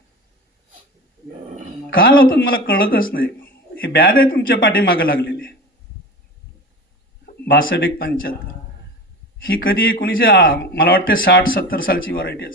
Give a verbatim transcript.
का लावतात मला कळतच नाही. ही बॅद आहे तुमच्या पाठीमागं लागलेली बासष्ट एक पंच्याहत्तर. ही कधी एकोणीसशे मला वाटते साठ सत्तर सालची व्हरायटी